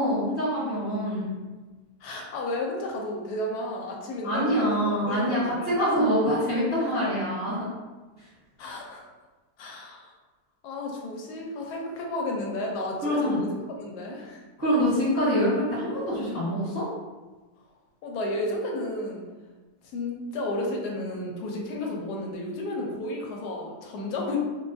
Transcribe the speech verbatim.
어, 혼자 가면. 아, 왜 혼자 가도 되잖아. 아침인데. 아니야, 아니야. 같이 가서 먹어야 재밌단 말이야. 아, 조식? 아, 생각해봐야겠는데. 나 아침에 잘 못 그럼, 생각했는데. 그럼 너 지금까지 여행 갈 때 한 번도 조식 안 먹었어? 어, 나 예전에는 진짜 어렸을 때는 조식 챙겨서 먹었는데 요즘에는 거의 가서 잠자고